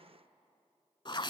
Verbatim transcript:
(no speech)